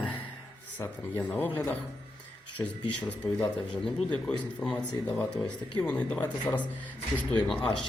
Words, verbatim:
все там є на оглядах. Щось більше розповідати вже не буду, якоїсь інформації давати. Ось такі вони. Давайте зараз скуштуємо. А, ще